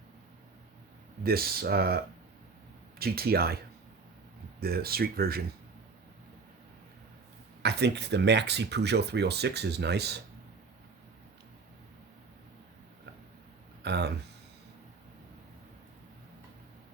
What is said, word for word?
this uh, G T I, the street version. I think the Maxi Peugeot three oh six is nice. Um,